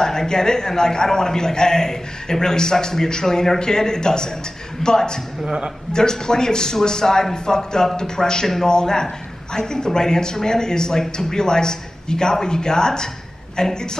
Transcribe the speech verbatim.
And I get it, and like I don't want to be like, hey, it really sucks to be a trillionaire kid. It doesn't. But there's plenty of suicide and fucked up depression and all that. I think the right answer, man, is like to realize you got what you got, and it's